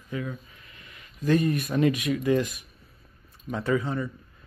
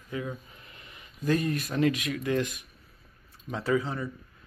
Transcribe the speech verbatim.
here. These, I need to shoot this about three hundred.